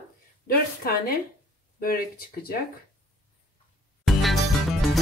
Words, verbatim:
dört tane börek çıkacak.